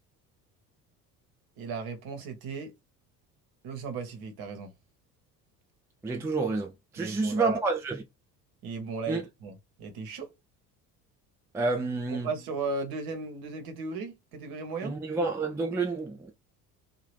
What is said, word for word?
Et la réponse était l'océan Pacifique, t'as raison. J'ai toujours raison. Je, je suis bon, super là, bon à ce jeu. Il est bon, là, il, mm. bon. il a été chaud. Euh... On passe sur euh, deuxième, deuxième catégorie, catégorie moyen. On y va, donc le...